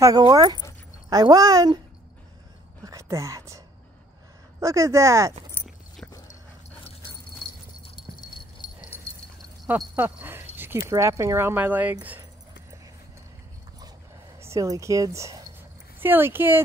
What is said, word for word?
Tug of war. I won. Look at that. Look at that. She keeps wrapping around my legs. Silly kids. Silly kids.